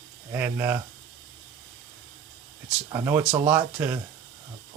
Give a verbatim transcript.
And uh, it's I know it's a lot to